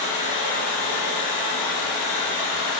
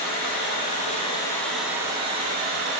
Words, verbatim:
(no speech)